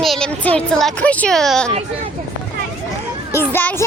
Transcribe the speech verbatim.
Gelin tırtıla koşun. İzlerken